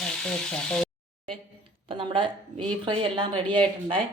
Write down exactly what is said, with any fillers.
എടുത്ത് വെച്ചാൽ അപ്പോൾ നമ്മുടെ ബീഫ് ഫ്രൈ എല്ലാം റെഡി ആയിട്ടുണ്ടായി.